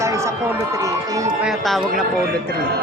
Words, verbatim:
Tayo sa polo tree. Ito yung tawag na polo tree.